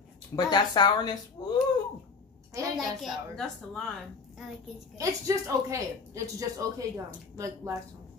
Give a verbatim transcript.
But uh, that sourness, woo. I like that it. Sour. That's the lime. I like it. It's, it's just okay. It's just okay gum, like last time.